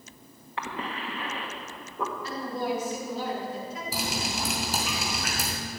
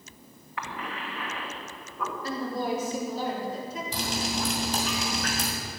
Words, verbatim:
And the boy soon learned that technically